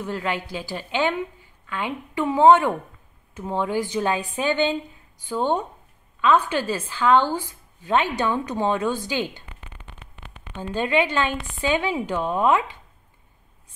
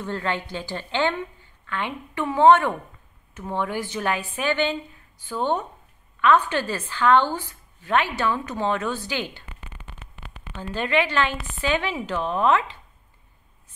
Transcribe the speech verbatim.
you will write letter M. And tomorrow, tomorrow is July seventh. So after this house, write down tomorrow's date. On the red line, seven dot